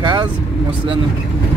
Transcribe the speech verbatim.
casa, mostrando